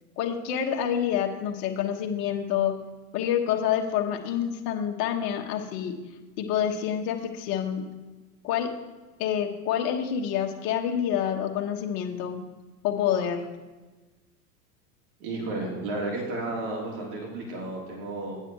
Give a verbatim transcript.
cualquier habilidad, no sé, conocimiento, cualquier cosa de forma instantánea, así, tipo de ciencia ficción, ¿cuál, eh, ¿cuál elegirías? ¿Qué habilidad o conocimiento o poder? Híjole, la verdad que está bastante complicado. Tengo